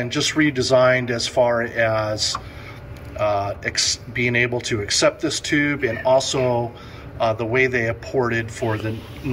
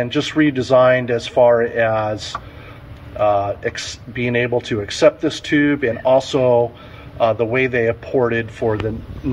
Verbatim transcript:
and just redesigned as far as uh, ex being able to accept this tube, and also uh, the way they have ported for the